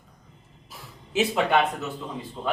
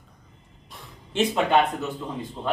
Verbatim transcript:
इस प्रकार से दोस्तों हम इसको